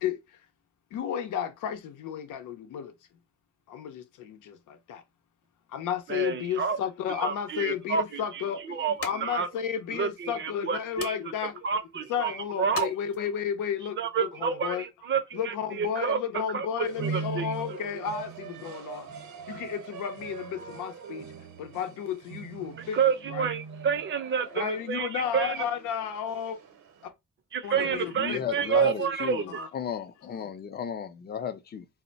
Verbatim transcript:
It, you ain't got Christ if you ain't got no humility. I'm gonna just tell you just like that. I'm not saying Man, be a sucker. I'm not saying be a sucker. I'm not saying be a sucker. Nothing like that. Sorry, hold on. Wait, wait, wait, wait, wait. Look, look, homeboy. Look, homeboy. Look, homeboy. Let me. Oh, okay. I see what's going on. You can interrupt me in the midst of my speech, but if I do it to you, you will fix it. Because you right? ain't saying nothing. I mean, you nah, nah, nah. Oh. You're saying the same thing over and over. Hold on, hold on, hold on. Y'all had a cue.